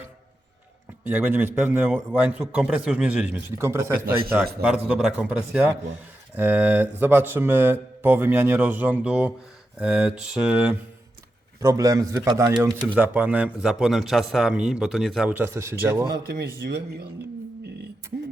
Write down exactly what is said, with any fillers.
jak będzie mieć pewny łańcuch, kompresję już mierzyliśmy, czyli kompresja jest tutaj tak, bardzo dobra kompresja. E, zobaczymy po wymianie rozrządu, e, czy problem z wypadającym zapłonem, zapłonem czasami, bo to nie cały czas też się działo. Przed tym jeździłem i on